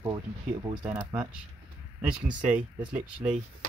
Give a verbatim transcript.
board and computer boards don't have much. And as you can see, there's literally